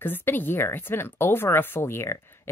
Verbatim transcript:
because it's been a year. It's been over a full year.